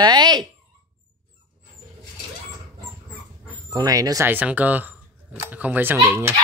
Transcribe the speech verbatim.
Ê! Con này nó xài xăng cơ, không phải xăng điện nha.